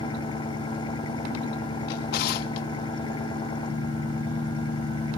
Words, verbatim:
(no speech)